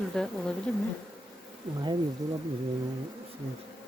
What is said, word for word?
Şurada olabilir mi? Her yerde olabilir yani.